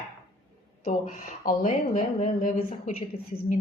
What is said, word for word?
То, але, але, але, але ви захочете це змінити.